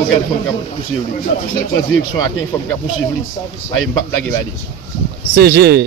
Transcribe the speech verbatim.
Il faut poursuivre. C'est la direction à qui il faut poursuivre. Là, il ne peut pas blaguer. C G,